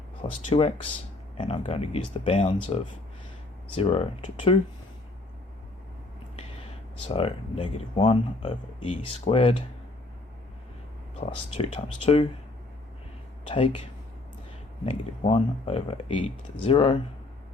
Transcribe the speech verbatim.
plus two x, and I'm going to use the bounds of zero to two. So negative one over e squared plus two times two, take negative one over e to the zero